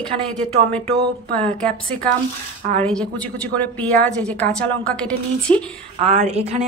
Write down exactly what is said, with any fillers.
এখানে এই যে টমেটো, ক্যাপসিকাম আর এই যে কুচি কুচি করে পেঁয়াজ, এই যে কাঁচা লঙ্কা কেটে নিয়েছি। আর এখানে